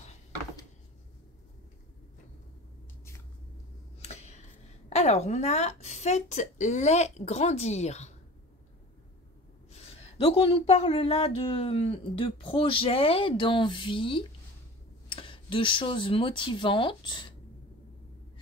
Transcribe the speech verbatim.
Alors, on a « Faites-les grandir ». Donc, on nous parle là de, de projets, d'envie, de choses motivantes.